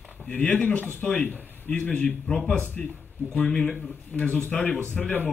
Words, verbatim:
Jer jedino što stoji između propasti u koju mi nezaustavljivo srljamo